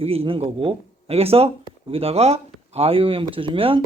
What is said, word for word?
여기 있는 거고. 알겠어? 여기다가 아이오엠 붙여주면